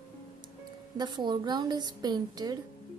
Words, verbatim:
The foreground is painted